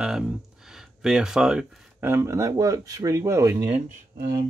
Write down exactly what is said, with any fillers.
um, V F O, um, and that works really well in the end. Um,